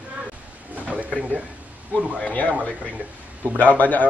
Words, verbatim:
Mulai kering dia. Waduh, airnya mulai kering deh. Tuh padahal banyak